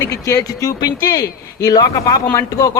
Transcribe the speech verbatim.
చేసి చూపించి ఈ లోక పాపం అంటుకోకుండా